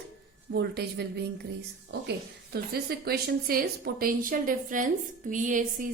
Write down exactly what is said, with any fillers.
voltage will be increased. Okay, so this equation says potential difference V A C